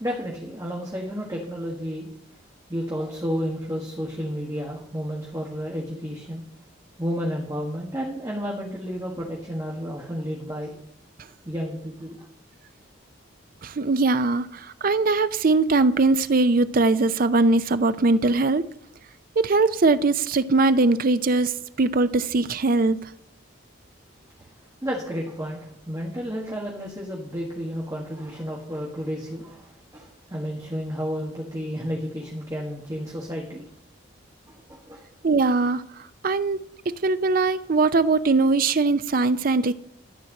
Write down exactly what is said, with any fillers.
Definitely, alongside you know technology, youth also influence social media movements for uh, education, women empowerment, and environmental you know protection are often led by young people. Yeah, and I have seen campaigns where youth raises awareness about mental health. It helps reduce stigma and encourages people to seek help. That's great point. Mental health awareness is a big you know contribution of uh, today's youth. I mean, showing how empathy and education can change society. Yeah, and it will be like, what about innovation in science and